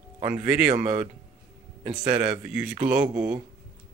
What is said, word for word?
on video mode instead of use global